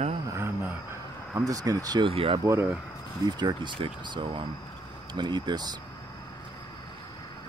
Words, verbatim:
I'm, uh, I'm just gonna chill here. I bought a beef jerky stick, so um, I'm gonna eat this